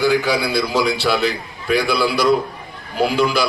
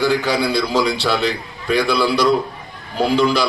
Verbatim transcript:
పేదరికాన్ని నిర్మూలించాలి, పేదలందరూ ముందుండాలి.